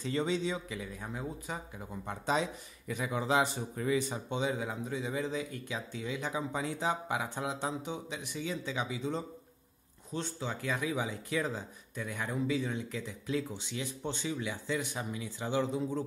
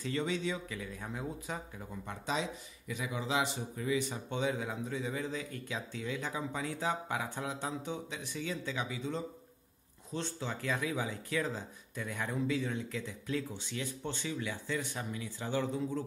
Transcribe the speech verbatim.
vídeo, que le deis a me gusta, que lo compartáis y recordad suscribiros al poder del Android verde y que activéis la campanita para estar al tanto del siguiente capítulo. Justo aquí arriba a la izquierda te dejaré un vídeo en el que te explico si es posible hacerse administrador de un grupo